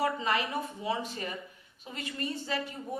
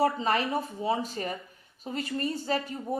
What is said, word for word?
got nine of wands here, so which means that you both